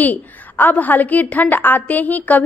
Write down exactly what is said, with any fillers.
अब हल्की ठंड आते ही कभी